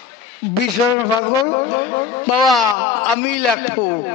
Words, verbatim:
বিশাল পাগল বাবা আমি লেখবো